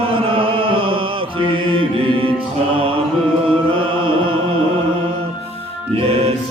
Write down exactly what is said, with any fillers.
길이 참으라. 예수